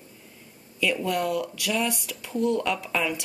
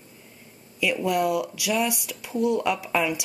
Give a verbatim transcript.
it will just pool up on